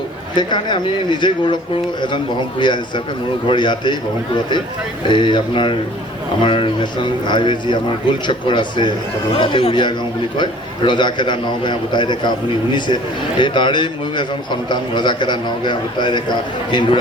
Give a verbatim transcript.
সেইকাৰণে আমি নিজেই গৌৰৱ কৰোঁ এজন ব্ৰহ্মপুৰীয়া হিচাপে। মোৰ ঘৰ ইয়াতেই ব্ৰহ্মপুৰতেই, এই আপোনাৰ আমাৰ নেশ্যনেল হাইৱে যি আমাৰ গোল চক্কৰ আছে তাতে উৰিয়া গাঁও বুলি কয়, ৰজাকেদা নগাঁও বুটাই ডেকা আপুনি শুনিছে, এই তাৰেই ময়ো এজন সন্তান। ৰজাকেদা নগাঁও বুটাই ডেকা হিন্দু